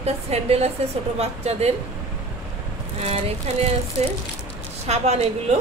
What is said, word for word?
একটা স্যান্ডেল আছে ছোট বাচ্চাদের, আর এখানে আছে সাবান। এগুলো